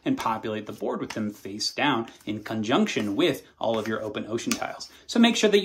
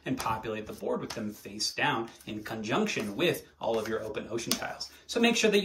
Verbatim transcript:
and populate the board with them face down in conjunction with all of your open ocean tiles. So make sure that you